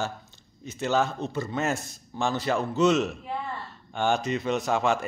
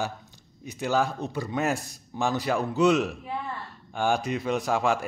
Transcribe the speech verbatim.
Istilah Ubermensch, manusia unggul, ya. uh, di filsafat